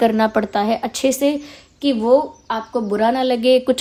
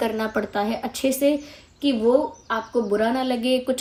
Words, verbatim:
करना पड़ता है अच्छे से कि वो आपको बुरा ना लगे, कुछ